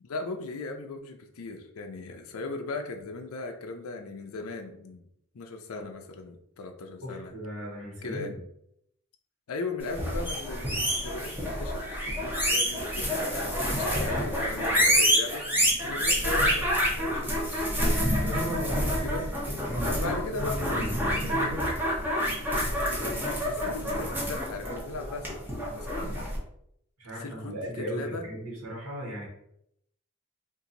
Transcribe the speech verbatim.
لا ببجي ايه، قبل ببجي بكتير يعني. سايبر بقى كان زمان بقى الكلام ده يعني، من زمان، من اتناشر سنة مثلا، تلتاشر اوف، ده سنة من كده يعني. سنين. ايوه، من ايام بقى ما التليفونات منتشرة. هي كانت ساعتها ما كانتش التليفون بقى منتشر زي دلوقتي، والناس كانت بتلعب بتلعب مع بعض وكده. وبعد كده بقى لا لا، كنا بنلعب بقى سيلك رود مثلا. مش عارف، انا سيلك رود دي بقالي كانت قوي في لعبة. الحاجات دي بصراحة يعني.